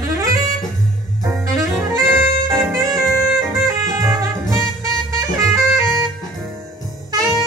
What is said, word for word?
(no speech)